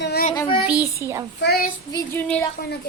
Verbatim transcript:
I'm busy. Ang first video nila ko nag